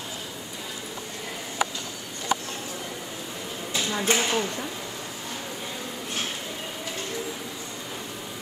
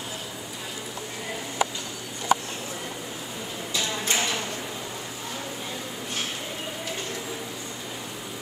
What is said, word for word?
Lagi na po siya.